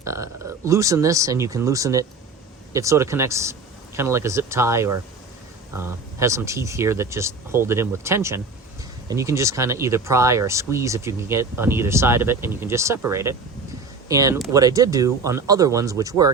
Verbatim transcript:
uh, loosen this, and you can loosen it. It sort of connects kind of like a zip tie, or uh, has some teeth here that just hold it in with tension. And you can just kind of either pry or squeeze if you can get on either side of it, and you can just separate it. And what I did do on other ones, which work,